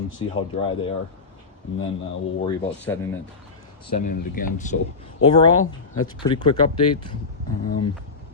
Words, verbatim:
and see how dry they are, and then uh, we'll worry about setting it, setting it again. So overall, that's a pretty quick update. Um,